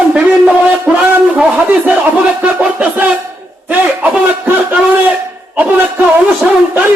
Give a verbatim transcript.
বিভিন্নভাবে কোরআন ও হাদিসের অপব্যাখ্যা করতেছে। এই অপব্যাখ্যার কারণে অপব্যাখ্যা অনুসরণকারী